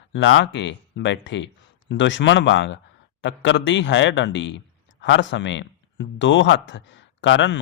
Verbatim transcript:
ਲਾ ਕੇ ਬੈਠੇ। ਦੁਸ਼ਮਣ ਵਾਂਗ ਟੱਕਰਦੀ ਹੈ ਡੰਡੀ, ਹਰ ਸਮੇਂ ਦੋ ਹੱਥ ਕਰਨ